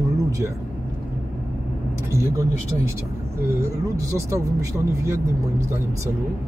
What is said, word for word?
ludzie i jego nieszczęściach. Lód został wymyślony w jednym, moim zdaniem, celu,